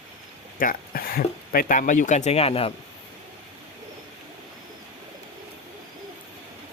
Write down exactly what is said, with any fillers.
กะไปตามอายุการใช้งานนะครับ